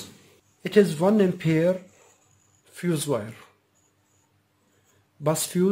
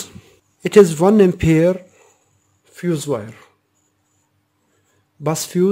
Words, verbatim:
It is one ampere fuse wire, bus fuse.